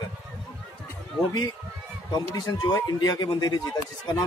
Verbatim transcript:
वो भी कंपटीशन जो है इंडिया के बंदे ने जीता, जिसका नाम